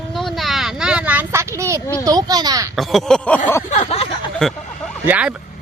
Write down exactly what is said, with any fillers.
นู่นน่ะหน้าร้านซักรีดพี่ตุ๊กอะน่ะย้าย